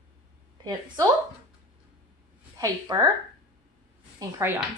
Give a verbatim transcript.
pencil, paper, and crayons.